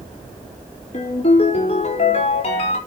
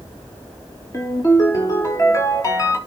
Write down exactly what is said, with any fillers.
(no speech)